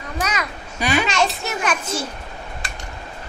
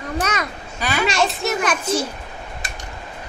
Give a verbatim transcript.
মামা, হ্যাঁ আইসক্রিম খাচ্ছি।